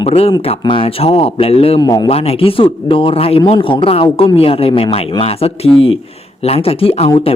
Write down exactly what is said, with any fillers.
เริ่มกลับมาชอบและเริ่มมองว่าในที่สุดโดราเอมอนของเราก็มีอะไรใหม่ๆมาสักทีหลังจากที่เอาแต่